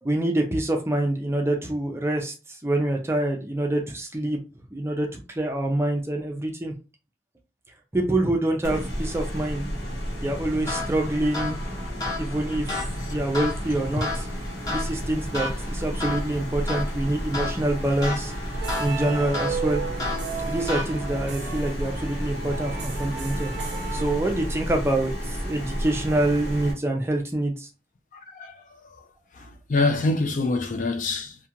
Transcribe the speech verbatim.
We need a peace of mind in order to rest when we are tired, in order to sleep, in order to clear our minds and everything. People who don't have peace of mind, they are always struggling, even if they are wealthy or not. This is things that is absolutely important. We need emotional balance in general as well. So these are things that I feel like they're absolutely important for contributing. So what do you think about educational needs and health needs? Yeah, thank you so much for that.